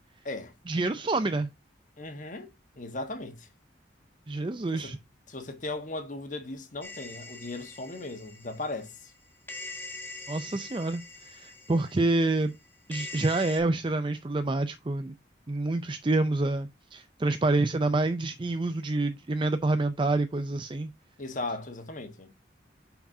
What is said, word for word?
É. Dinheiro some, né? Uhum, exatamente. Jesus. Se, se você tem alguma dúvida disso, não tenha. O dinheiro some mesmo, desaparece. Nossa senhora. Porque já é extremamente problemático em muitos termos a transparência, ainda mais em uso de emenda parlamentar e coisas assim. Exato, exatamente.